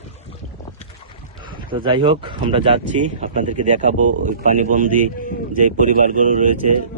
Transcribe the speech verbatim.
তো যাই হোক, আমরা যাচ্ছি, আপনাদেরকে দেখাবো ওই পানিবন্দী যে পরিবারগুলো রয়েছে